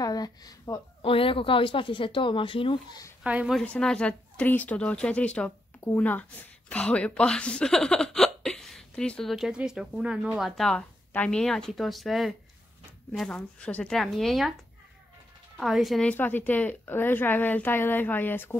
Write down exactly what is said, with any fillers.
On je rekao kao isplati se to mašinu, kaj može se naći za tristo do četiristo kuna. Pao je pas. tristo do četiristo kuna nova ta, taj mijenjač i to sve, ne znam što se treba mijenjati. Ali se ne isplati te ležajeve jer taj ležaj je skup.